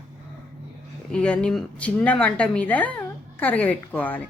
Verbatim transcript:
ఇక నిమ్ చిన్న మంట మీద కరగబెట్టుకోవాలి.